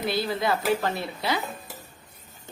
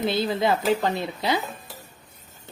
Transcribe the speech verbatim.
நெய் வந்து அப்ளை பண்ணியிருக்கேன்.